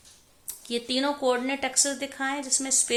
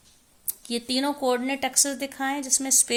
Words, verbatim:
ये तीनों coordinate axis दिखाएं जिसमें स्पेस